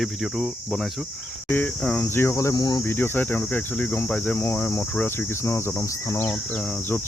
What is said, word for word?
এই ভিডিঅ'টো বনাইছোঁ। এই যিসকলে মোৰ ভিডিঅ' চাই তেওঁলোকে একচুৱেলি গম পায় যে মই মথুৰা শ্ৰীকৃষ্ণ জন্মস্থানত য'ত